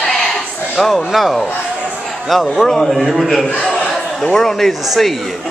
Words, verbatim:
Oh no. No, the world, right, here we go. The world needs to see you.